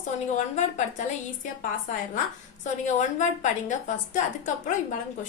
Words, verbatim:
So நீங்க one word படிச்சாலே ஈஸியா pass ஆயிரலாம். So நீங்க ஒன் வேர்ட் படிங்க ஃபர்ஸ்ட், அதுக்கு அப்புறம் இம்பார்ட்டன்ட்